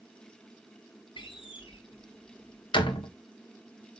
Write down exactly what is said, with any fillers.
(no speech)